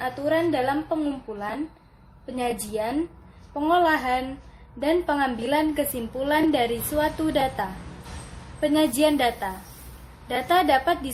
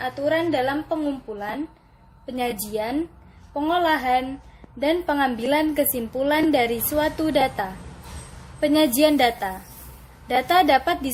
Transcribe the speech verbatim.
aturan dalam pengumpulan, penyajian, pengolahan, dan pengambilan kesimpulan dari suatu data. Penyajian data. Data dapat